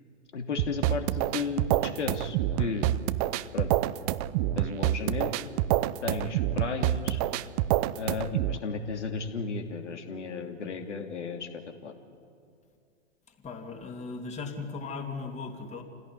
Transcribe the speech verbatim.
E depois tens a parte de descanso, que pronto, tens um alojamento, tens praias uh, e depois também tens a gastronomia, que a gastronomia grega é espetacular. Pá, uh, deixaste-me com água na boca.